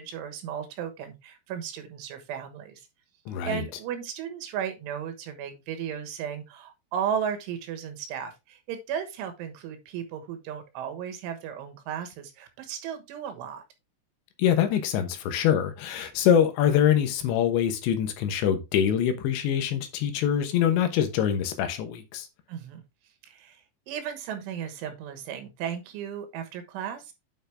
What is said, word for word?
or a small token from students or families. And Right. when students write notes or make videos saying, all our teachers and staff, it does help include people who don't always have their own classes, but still do a lot. Yeah, that makes sense for sure. So, are there any small ways students can show daily appreciation to teachers, you know, not just during the special weeks? Mhm. Even something as simple as saying thank you after class